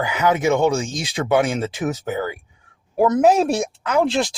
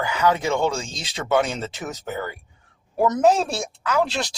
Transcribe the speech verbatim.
how to get a hold of the Easter Bunny and the Tooth Fairy. Or maybe I'll just